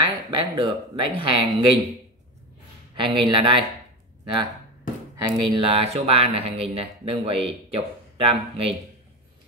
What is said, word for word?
bán được đánh hàng nghìn, hàng nghìn là đây nè, hàng nghìn là số ba này, hàng nghìn này, đơn vị chục trăm nghìn.